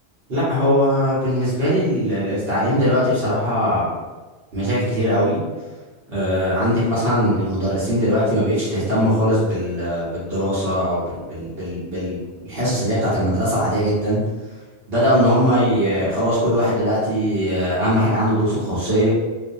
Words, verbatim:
لا، هو بالنسبة لي ال- التعليم دلوقتي بصراحة مشاكل كتير قوي. آه، عندك مثلا المدرسين دلوقتي ما بقتش تهتم خالص بال- بالدراسة او بال بال بال بال- بالحصص اللي هي بتاعت المدرسة العادية جدا. بدأوا ان هم ي- خلاص كل واحد دلوقتي، آه، اهم حاجة عنده دروسه الخصوصية.